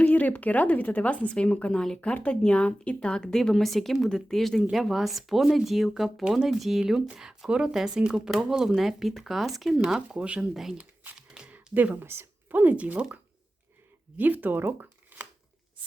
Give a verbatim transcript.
Дорогі рибки, рада вітати вас на своєму каналі. Карта дня. І так, дивимося, яким буде тиждень для вас з понеділка по неділю. Коротесенько про головне підказки на кожен день. Дивимося. Понеділок, вівторок,